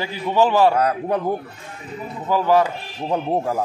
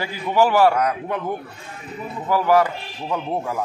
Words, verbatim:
गोपाल बार गोपाल भोग गोपाल बार गोपाल भोग